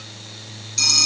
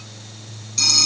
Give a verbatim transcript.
(no speech)